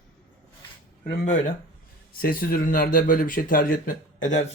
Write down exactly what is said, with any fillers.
Ürün böyle. Sessiz ürünlerde böyle bir şey tercih etme, edersiniz.